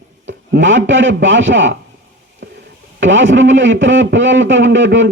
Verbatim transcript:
మాట్లాడే భాష, క్లాస్ రూమ్లో ఇతర పిల్లలతో ఉండేటువంటి